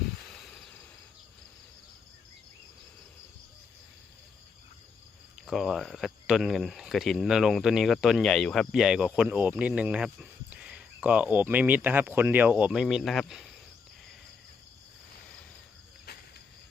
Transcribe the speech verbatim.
ก็ต้นกระถินนรงค์ต้นนี้ก็ต้นใหญ่อยู่ครับใหญ่กว่าคนโอบนิดนึงนะครับก็โอบไม่มิดนะครับคนเดียวโอบไม่มิดนะครับ